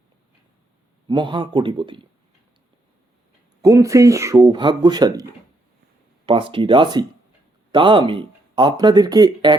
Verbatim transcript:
মহাকোটিপতি। কোন সেই সৌভাগ্যশালী পাঁচটি রাশি তা আমি আপনাদেরকে এক